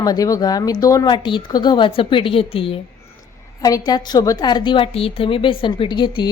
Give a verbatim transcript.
मध्ये बघा मी दोन वाटी इतकं गव्हाचं पीठ घेतीये आणि त्याच सोबत अर्धी वाटी इथे मी बेसन पीठ घेतीये।